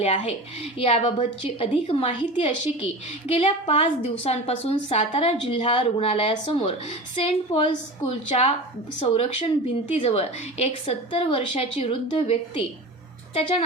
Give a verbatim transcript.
आहे। याबाबतची अधिक माहिती अशी की गेल्या पाच दिवसांपासून सातारा जिल्हा रुग्णालयासमोर सेंट पॉल स्कूलच्या संरक्षण भिंतीजवळ एक सत्तर वर्षाची वृद्ध व्यक्ती त्याच्या